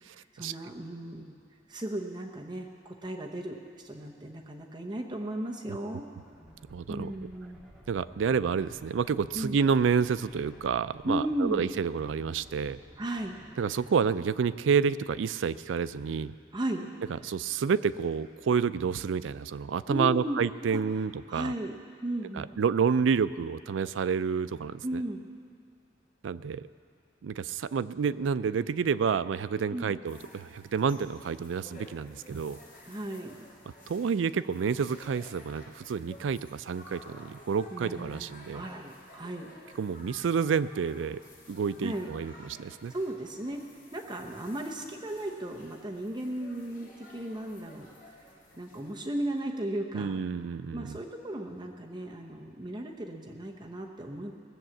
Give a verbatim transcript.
そんな、う確かん、すぐになんかね、答えが出る人なんてなかなかいないと思いますに。うん。なよ。るほどうなるほど。ん。なんか、であればあれですね、ま、結構うん。次の面接というか、うまあ、まだ行きたいん。ところがありまして、はい。なんかそこはなんか逆に経歴とか一切聞かれずに、はい。なんかそう全てこう、こういう時どうするみたいな、そのう頭の回ん。あ、転とか、はい。うなんか、ん。ろ論理力を試されるとこなんですね。うん。なんで、なんかさま、で、なんで、でできれば、ま、ひゃくてんうん。回答とか、ひゃくてん満点の回答を目指すべきなんですけど、はい。ま、とはいえ結構面接回数もなんか普通にかいとかさんかいとかなのに、ご、ろっかいとかあるらしいんで、はい。はい。結構もうミスる前提で動いていはい。った方がいいのかもしれないですね。そうですね。なんかあの、あんまり隙がないと、また人間的になんだろう、なんか面白みがないというか、うんうんうんうま、ん。そういうところもなんかね、あの、見られてるんじゃないかなって思い